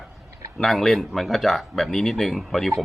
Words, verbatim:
นั่งเล่นมันก็จะแบบนี้นิดนึงพอดีผม